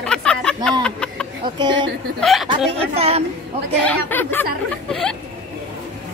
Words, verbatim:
Nah, oke. Okay. Tapi hitam. Oke. Okay. Besar.